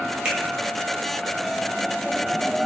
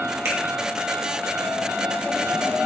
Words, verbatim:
(no speech)